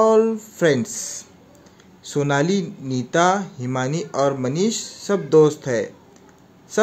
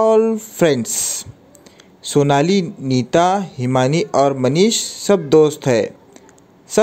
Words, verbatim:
All friends, Sonali, Nita, Himani और मनीष सब दोस्त है।